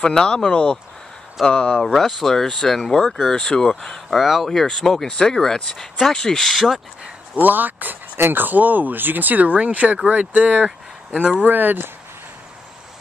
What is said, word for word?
phenomenal uh, wrestlers and workers who are, are out here smoking cigarettes. It's actually shut, locked, and closed. You can see the ring check right there in the red.